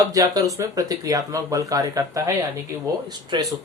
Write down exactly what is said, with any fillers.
अब जाकर उसमें प्रतिक्रियात्मक बल कार्य करता है, यानी कि वो स्ट्रेस